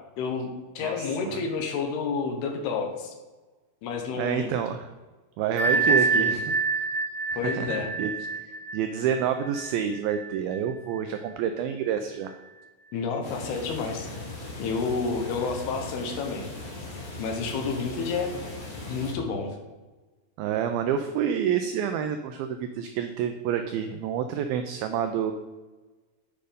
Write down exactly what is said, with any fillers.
Eu quero muito ir Nossa. no show do Dub Dogs, mas É, não, então, vai, vai não ter aqui. consegui. Pois é. Dia, dia dezenove do seis vai ter. Aí eu vou, já comprei até o ingresso já. Não, tá certo demais. Eu, eu gosto bastante também. Mas o show do Vintage é muito bom. É, mano, eu fui esse ano ainda com o show do Vintage que ele teve por aqui, num outro evento chamado